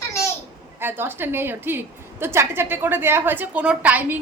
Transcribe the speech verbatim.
দশটা নেই, হ্যাঁ দশটা নেই ঠিক। তো চারটে চারটে করে দেওয়া হয়েছে, কোনো টাইমিং